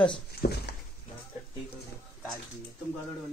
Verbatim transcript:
तुम